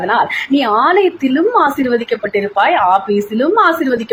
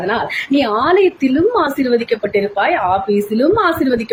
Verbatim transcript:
அதனால் நீ ஆலயத்திலும் ஆசீர்வதிக்கப்பட்டிருப்பாய், ஆபீஸிலும் ஆசீர்வதிக்க